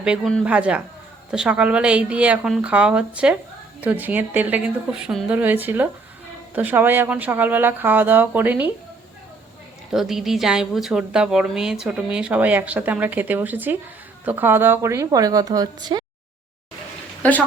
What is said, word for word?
বেগুন ভাজা। তো সকালবেলা এই দিয়ে এখন খাওয়া হচ্ছে। তো ঝিঙের তেলটা কিন্তু খুব সুন্দর হয়েছিল। তো সবাই এখন সকালবেলা খাওয়া দাওয়া করে নিই। তো দিদি, জামাইবু, ছোটদা, বড় মেয়ে, ছোটো মেয়ে সবাই একসাথে আমরা খেতে বসেছি। তো খাওয়া দাওয়া করে নিই, পরে কথা হচ্ছে। তো